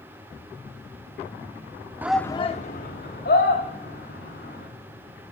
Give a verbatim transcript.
(no speech)